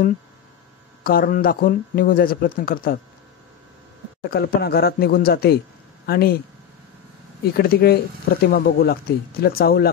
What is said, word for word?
कारण दाखवून निघून जायचा प्रयत्न करतात. कल्पना घरात निघून जाते आणि इकडे तिकडे प्रतिमा बघू लागते, तिला चाहू लागते.